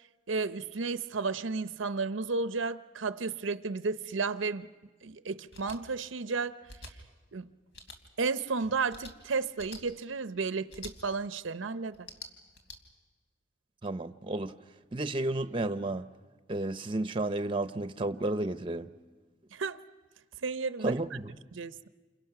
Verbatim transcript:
Ee, üstüne savaşan insanlarımız olacak. Katya sürekli bize silah ve ekipman taşıyacak. En sonunda artık Tesla'yı getiririz. Bir elektrik falan işlerini halleder. Tamam, olur. Bir de şeyi unutmayalım ha. Ee, sizin şu an evin altındaki tavukları da getirelim. Senin yerin ne Tamam kadar mı? düşüncelisin.